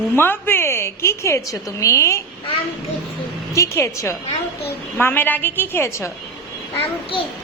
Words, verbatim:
ঘুমাবে? কি খেয়েছো তুমি? কি খেয়েছো? মামের আগে কি খেয়েছো?